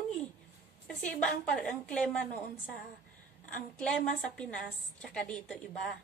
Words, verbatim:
Kasi iba ang, ang klema noon sa, ang klema sa Pinas, tsaka dito iba.